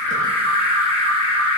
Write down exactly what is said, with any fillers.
(no speech)